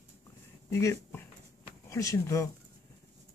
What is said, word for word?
이게 훨씬 더